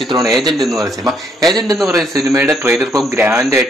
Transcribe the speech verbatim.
ചിത്രമാണ് ഏജന്റ് എന്ന് പറയുന്ന സിനിമ. ഏജന്റ് എന്ന് പറയുന്ന സിനിമയുടെ ട്രെയിലർ ഇപ്പോൾ ഗ്രാൻഡ് ആയിട്ട്